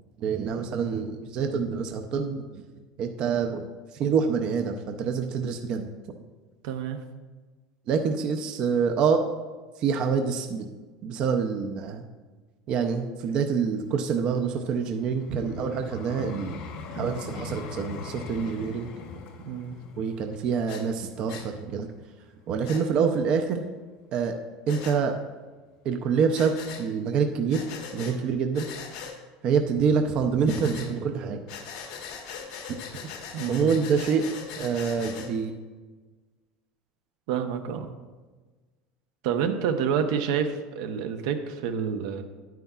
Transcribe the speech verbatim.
لأنها مثلا زي طب، مثلا طب أنت في روح بني آدم، فأنت لازم تدرس بجد. تمام. لكن سي اس اه في حوادث ب- بسبب ال يعني في بداية الكورس اللي باخده سوفت وير انجينيرنج، كان أول حاجة خدناها الحوادث اللي حصلت بسبب السوفت وير انجينيرنج، مم. وكان فيها ناس توفت وكده. ولكنه في الأول وفي الآخر آه أنت الكلية بسبب المجال الكبير، مجال كبير جدا، فهي بتدي لك فاندمنتال من كل حاجة. عموما ده شيء آه بي فاهمك اه. طب انت دلوقتي شايف ال- التك في ال